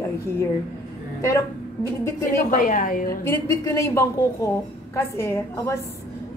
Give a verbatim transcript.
here. Pero binitbit ko na yung bangko, binitbit ko na yung bangko ko kasi I was